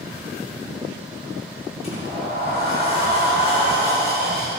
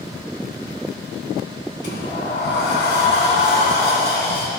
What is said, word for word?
(no speech)